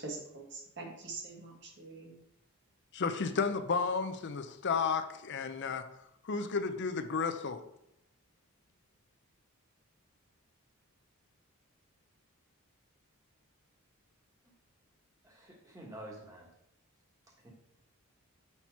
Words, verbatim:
physical. So thank you so much, Haru. So she's done the bones and the stock, and uh, who's going to do the gristle? Who knows, man?